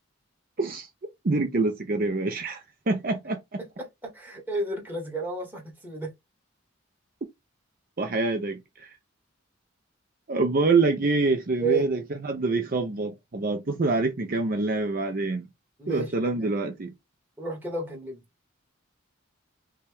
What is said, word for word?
دي الكلاسيكية يا باشا. ايه ده الكلاسيك، انا اول صح الاسم ده. وحياتك. بقول لك ايه، يخرب ايه؟ بيتك في حد بيخبط، هبقى اتصل عليك نكمل لعب بعدين. ماشي، سلام تمام. دلوقتي. روح كده وكلمني.